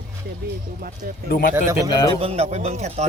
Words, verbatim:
เจบี้ดูมัตเตอร์เต็มดูมัตเตอร์เต็มแล้วไปเบิ้งดอกไปเบิ้งแค่ตอน